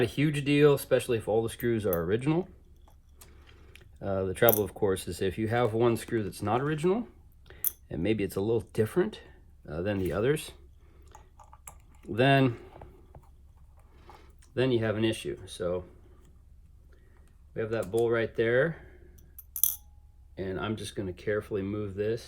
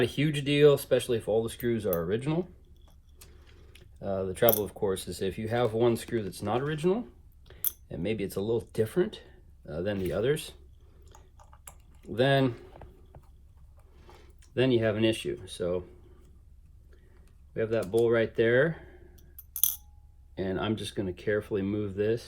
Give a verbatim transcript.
A huge deal, especially if all the screws are original. Uh, the trouble, of course, is if you have one screw that's not original, and maybe it's a little different uh, than the others, then then you have an issue. So we have that bowl right there, and I'm just going to carefully move this